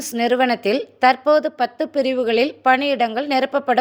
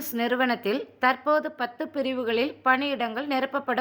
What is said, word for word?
நிறுவனத்தில் தற்போது பத்து பிரிவுகளில் பணியிடங்கள் நிரப்பப்பட